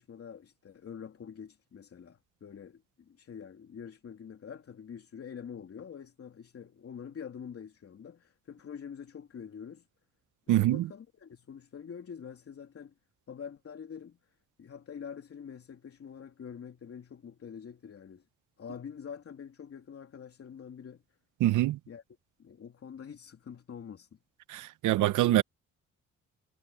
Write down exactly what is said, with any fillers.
yarışmada işte ön raporu geçtik mesela. Böyle şey yani yarışma gününe kadar tabii bir sürü eleme oluyor. O esnaf işte onların bir adımındayız şu anda. Ve projemize çok güveniyoruz. Hı hı. Öyle bakalım yani sonuçları göreceğiz. Ben size zaten haberdar ederim. Hatta ileride seni meslektaşım olarak görmek de beni çok mutlu edecektir yani. Abin zaten benim çok yakın arkadaşlarımdan biri. Hı hı. Yani o konuda hiç sıkıntın olmasın. Ya bakalım